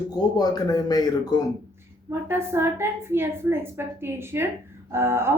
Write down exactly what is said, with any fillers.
கோபாக்கனமே இருக்கும். What a certain fearful expectation uh, of